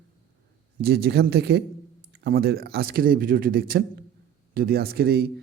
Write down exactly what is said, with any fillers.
যে যেখান থেকে আমাদের আজকের এই ভিডিওটি দেখছেন, যদি আজকের এই